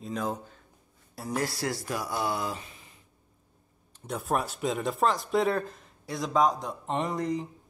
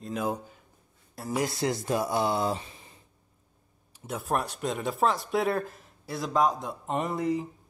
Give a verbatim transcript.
you know. And this is the uh, the front splitter. The front splitter is about the only